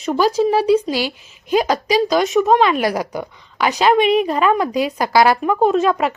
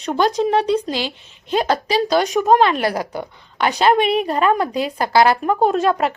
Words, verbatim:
शुभ चिन्ह दिसणे हे अत्यंत शुभ मानलं जातं। अशा वेळी घरामध्ये सकारात्मक ऊर्जा प्रकाश